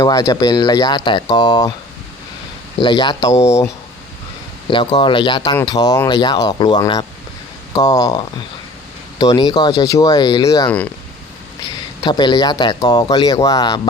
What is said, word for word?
ไม่ว่าจะเป็นระยะแตกกอระยะโตแล้วก็ระยะตั้งท้องระยะออกรวงนะครับก็ตัวนี้ก็จะช่วยเรื่องถ้าเป็นระยะแตกกอก็เรียกว่าใบ